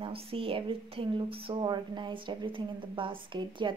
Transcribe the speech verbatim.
Now see, everything looks so organized, everything in the basket. Yeah,